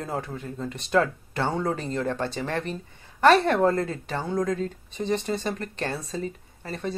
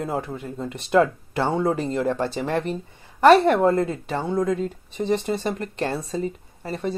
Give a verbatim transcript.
You're automatically going to start downloading your Apache Maven. I have already downloaded it, so just simply cancel it. And if I just